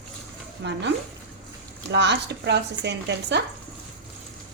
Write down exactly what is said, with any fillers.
మనం last process ఏం తెలుసా,